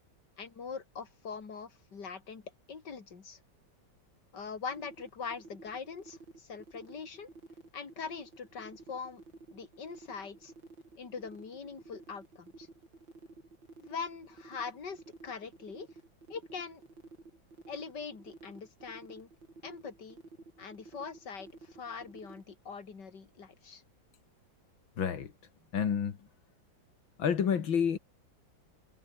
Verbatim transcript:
and more of form of latent intelligence, uh, one that requires the guidance, self-regulation, and courage to transform the insights into the meaningful outcomes. When harnessed correctly, it can elevate the understanding, empathy, and the foresight far beyond the ordinary lives. Right. And ultimately,